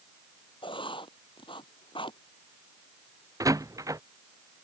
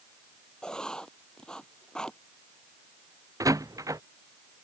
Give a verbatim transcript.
(no speech)